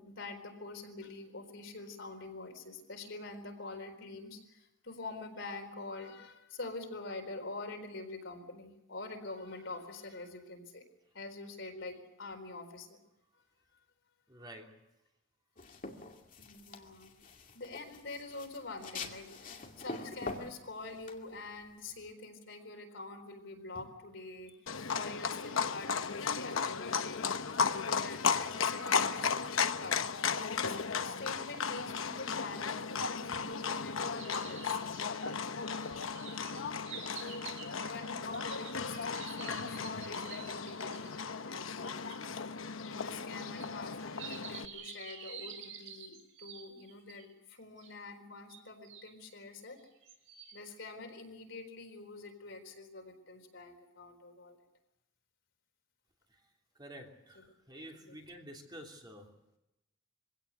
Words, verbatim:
that the person believe official sounding voices, especially when the caller claims to form a bank or service provider or a delivery company or a government officer, as you can say, as you said, like army officer. Right. Yeah. The, and there is also one thing, like some scammers call you and say things like your account will be blocked today or your SIM card will be deactivated and this account is fully covered. This statement makes people panic and feel more dangerous. But not everything sounds fun for different people. The scammers ask the victim to share the O T P to you know their phone, and once the victim shares it, the scammer immediately use it to access the victim's bank account or wallet. Correct. So, If we can discuss uh,